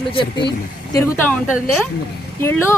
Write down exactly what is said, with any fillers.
చెప్పి తిరుగుతూ ఉంటుందిలే. వీళ్ళు